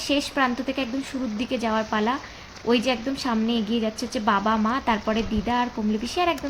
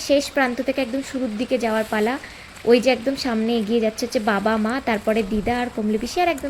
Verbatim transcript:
শেষ প্রান্ত থেকে একদম শুরুর দিকে যাওয়ার পালা। ওই যে একদম সামনে এগিয়ে যাচ্ছে হচ্ছে বাবা মা, তারপরে দিদা আর কমলি পিসি, আর একদম